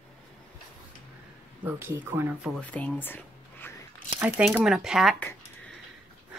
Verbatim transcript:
Low-key corner full of things. I think I'm gonna pack